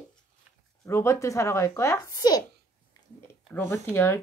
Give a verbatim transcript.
로버트 사러 갈 거야? 십. 로버트 열